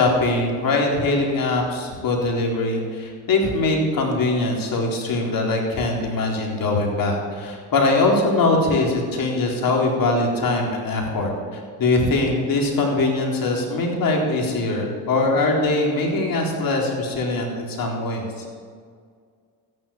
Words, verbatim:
shopping, ride hailing apps, food delivery. They've made convenience so extreme that I can't imagine going back. But I also notice it changes how we value time and effort. Do you think these conveniences make life easier, or are they making us less resilient in some ways?